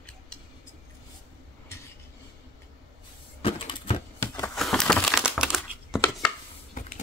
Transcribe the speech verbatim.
(no speech)